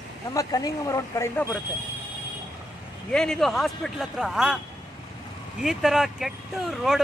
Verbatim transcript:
ನಮ್ಮ ಕನಿಂಗಮ ರೋಡ್ ಕಡೆಯಿಂದ ಬರುತ್ತೆ. ಏನಿದು ಹಾಸ್ಪಿಟ್ಲ್ ಹತ್ರ ಈ ಥರ ಕೆಟ್ಟ ರೋಡ್